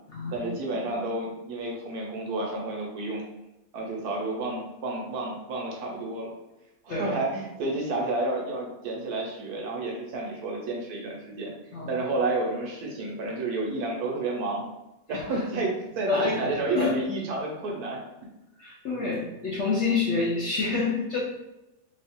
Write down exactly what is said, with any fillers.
但是基本上都因为后面工作生活都不用，然后就早就忘忘忘忘的差不多了。后对。来所以就想起来要要捡起来学，然后也是像你说的坚持一段时间，但是后来有什么事情，反正就是有一两周特别忙，然后再再拿起来的时候又感觉异常的困难。对，你重新学学这